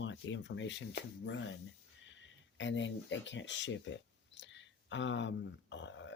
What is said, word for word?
want the information to run, and then they can't ship it. Um, uh,